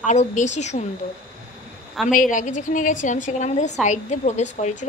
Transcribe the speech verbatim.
আরও বেশি সুন্দর। আমরা এর আগে যেখানে গেছিলাম সেখানে আমাদের সাইড দিয়ে প্রবেশ করেছিল,